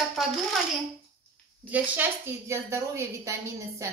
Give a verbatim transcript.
Подумали, для счастья и для здоровья витамины С.